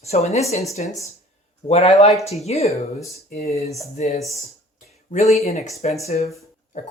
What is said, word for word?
So in this instance, what I like to use is this really inexpensive